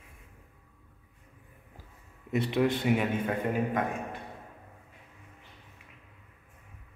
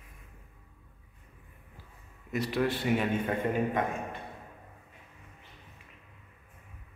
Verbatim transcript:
Esto es señalización en pared.